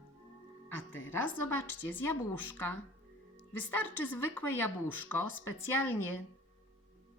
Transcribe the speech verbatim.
A teraz zobaczcie, z jabłuszka. Wystarczy zwykłe jabłuszko, specjalnie